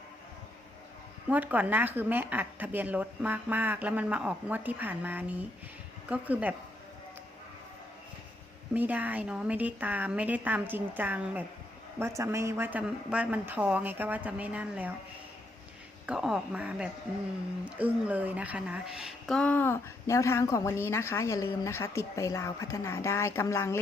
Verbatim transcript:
งวดก่อนหน้าคือแม่อัดทะเบียนรถมากๆแล้วมันมาออกงวดที่ผ่านมานี้ก็คือแบบไม่ได้เนาะไม่ได้ตามไม่ได้ตามจริงจังแบบว่าจะไม่ว่าจะว่ามันทอไงก็ว่าจะไม่นั่นแล้วก็ออกมาแบบอืมอึ้งเลยนะคะนะก็แนวทางของวันนี้นะคะอย่าลืมนะคะติดไปลาวพัฒนาได้กำลัง